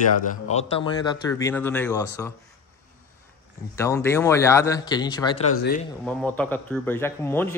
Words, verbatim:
Olha o tamanho da turbina do negócio, ó. Então, dê uma olhada que a gente vai trazer uma motoca turbo, já que um monte de